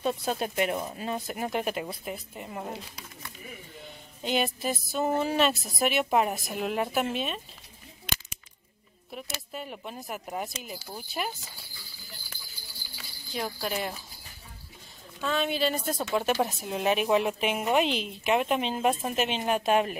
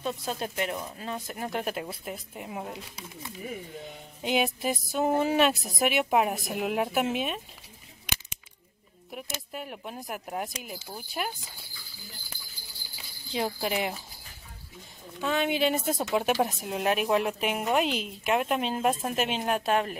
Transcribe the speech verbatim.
Top socket, pero no sé, no creo que te guste este modelo. Y este es un accesorio para celular también. Creo que este lo pones atrás y le puchas. Yo creo. Ah, miren, este soporte para celular igual lo tengo y cabe también bastante bien la tablet.